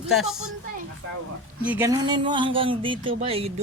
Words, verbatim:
Tas, giganunin mo hanggang dito ba eh.